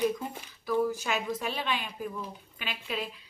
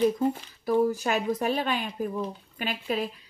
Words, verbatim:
देखूं तो शायद वो सेल लगाए या फिर वो कनेक्ट करे।